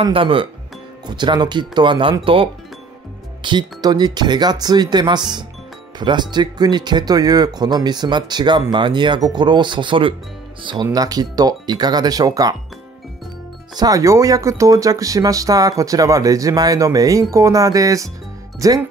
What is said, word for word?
ガンダム。こちらのキットはなんと、キットに毛がついてます。プラスチックに毛というこのミスマッチがマニア心をそそる。そんなキットいかがでしょうか。さあ、ようやく到着しました。こちらはレジ前のメインコーナーです。前